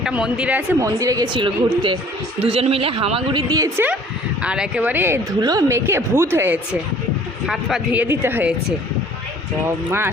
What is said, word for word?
একটা মন্দিরে আছে, মন্দিরে গেছিল ঘুরতে, দুজন মিলে হামাগুড়ি দিয়েছে আর একেবারে ধুলো মেখে ভূত হয়েছে, হাত পা ধুয়ে দিতে হয়েছে। মা